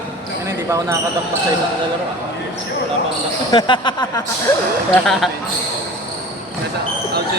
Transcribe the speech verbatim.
Ano, hindi pa ako nakakadakpak sa isang laro. Wala pa ako nakakadakpak.